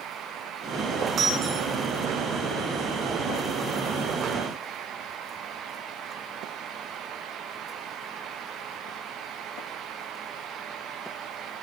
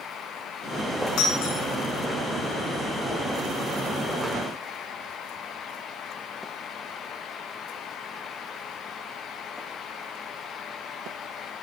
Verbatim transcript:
(no speech)